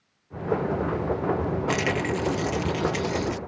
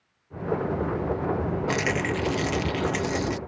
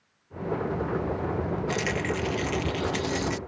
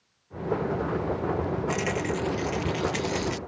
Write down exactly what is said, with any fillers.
(no speech)